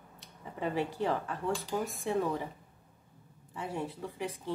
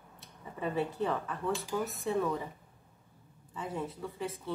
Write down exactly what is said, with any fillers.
Dá pra ver aqui, ó, arroz com cenoura, tá, gente? Do fresquinho.